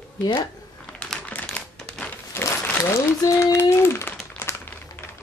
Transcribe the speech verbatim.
Yep. It's closing.